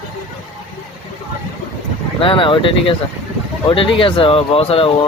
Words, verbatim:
না না ওইটা ঠিক আছে, ওইটা ঠিক আছে বহুত সারা